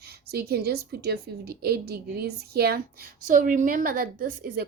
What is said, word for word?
So you can just put your fifty-eight degrees here. So remember that this is a